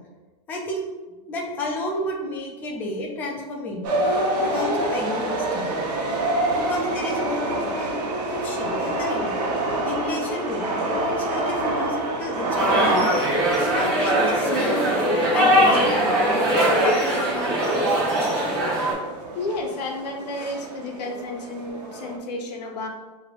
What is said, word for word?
I think that alone would make a day transformative. I also agree with that. Because there is no friction in the English way. It's like a philosophical experiment. Yes, and then there is physical sens- sensation about